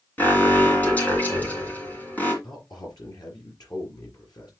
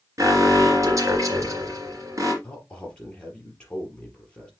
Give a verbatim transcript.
Detected. How often have you told me professionally?